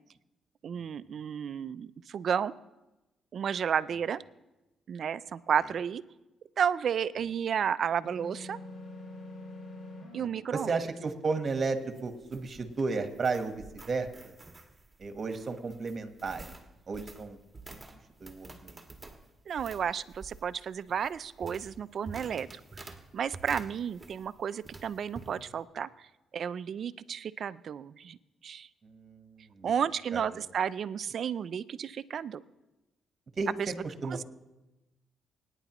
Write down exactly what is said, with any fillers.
Um um fogão, uma geladeira, né, são quatro aí, e talve e a a lava-louça e o Você acha que micro-ondas. o forno elétrico substitui a airfryer ou vice-versa? Eh, ou eles são complementares? Ou eles são um substitui o outro mesmo? Não, eu acho que você pode fazer várias coisas no forno elétrico, mas pra mim tem uma coisa que também não pode faltar, é o liquidificador, gente. Hum, Onde que nós liquidificador. estaríamos sem o liquidificador? O que A que você pessoa que costuma cozi